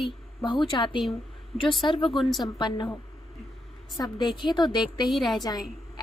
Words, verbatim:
बहू चाहती हूँ जो सर्वगुण संपन्न हो, सब देखे तो देखते ही रह जाएं।